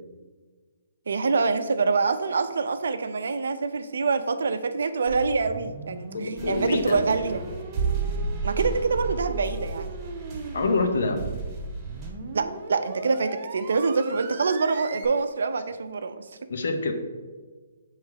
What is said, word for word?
هي حلوه قوي، نفسي اجربها. أنا اصلا اصلا اصلا اللي كان مجاني ان انا اسافر سيوه الفتره اللي فاتت، هي بتبقى غاليه قوي يعني، يعني بجد بتبقى بعيدة. غاليه. ما كده كده برضه دهب بعيده يعني. عمري ما رحت دهب. لا لا انت كده فايتك كتير، انت لازم تسافر، انت خلاص بره م... جوه مصر الاول، بعد كده شوف بره مصر. انا شايف كده.